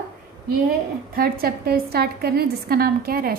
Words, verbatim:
ये third chapter start कर रहे हैं जिसका नाम क्या है,